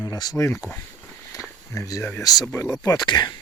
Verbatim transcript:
рослинку. Не взяв я з собою лопатки.